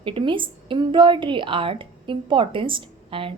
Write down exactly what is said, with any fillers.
It means embroidery art, importance and